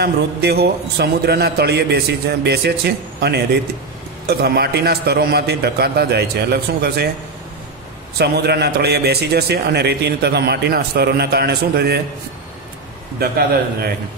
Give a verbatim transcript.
મૃતદેહો સમુદ્રના તળિયે બેસી બેસે છે અને રેત તથા માટીના સ્તરોમાંથી ઢકાતા જાય છે. એટલે શું થશે? સમુદ્રના તળિયે બેસી જશે અને રેતી તથા માટીના સ્તરોના કારણે શું થશે? ઢકાતા જાય.